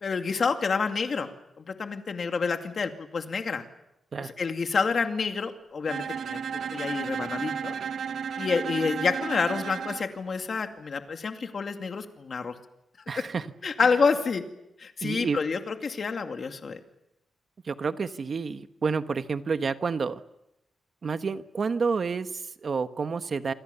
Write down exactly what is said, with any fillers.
Pero el guisado quedaba negro, completamente negro, ves la tinta del pulpo es negra. Entonces, Claro. el guisado era negro, obviamente con el pulpo ya ahí rebanadito, y, eh, y, eh, ya con el arroz blanco hacía como esa comida, parecían frijoles negros con arroz. Algo así. Sí, Y y pero yo creo que sí era laborioso, ¿eh? Yo creo que sí. Bueno, por ejemplo, ya cuando más bien, ¿cuándo es o cómo se da